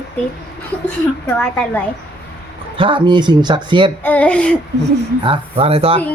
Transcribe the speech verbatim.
ติดถวายตาไหลถ้ามีสิ่งศักดิ์สิทธิ์เอออ่ะว่าอะไรต่อ